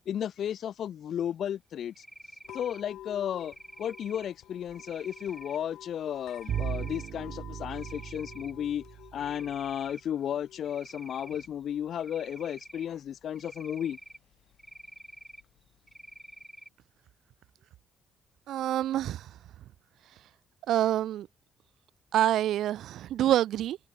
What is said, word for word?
in the face of a global threats. So like uh, what your experience uh, if you watch uh, uh, these kinds of science fictions movie, and uh, if you watch uh, some Marvels movie, you have uh, ever experienced these kinds of a movie? Um, um, I uh, do agree.